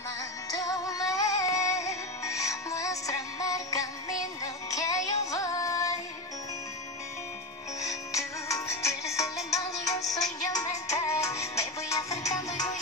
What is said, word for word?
Mándame, muéstrame el camino que yo voy. Tú, tú eres el imán y yo soy el metal. Me voy acercando y voy